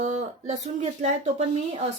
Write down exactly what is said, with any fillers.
लसूण घेतलाय तो पण मी